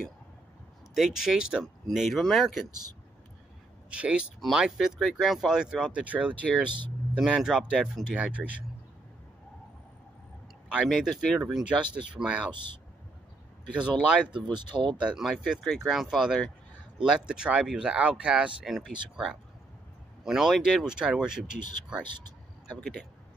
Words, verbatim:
They chased them. Native Americans chased my fifth great grandfather throughout the Trail of Tears. The man dropped dead from dehydration. I made this video to bring justice for my house, because a lie was told that my fifth great grandfather left the tribe. He was an outcast and a piece of crap, when all he did was try to worship Jesus Christ. Have a good day.